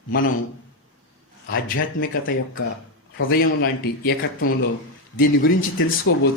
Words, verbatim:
మనం ఆధ్యాత్మికత యొక్క హృదయం లాంటి ఏకత్వంలో దీని గురించి తెలుసుకోబోతున్నాం.